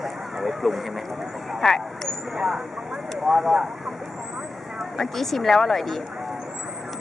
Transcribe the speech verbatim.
เอาไว้ปรุงใช่ไหมใช่เมื่อกี้ชิมแล้วอร่อยดี